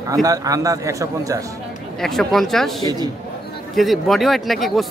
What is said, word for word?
আন্দাজ আন্দাজ একশো পঞ্চাশ একশো পঞ্চাশ কেজি কেজি বডি ওয়েট নাকি গোস্ত